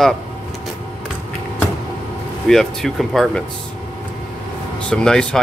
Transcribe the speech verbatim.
Up. We have two compartments. Some nice high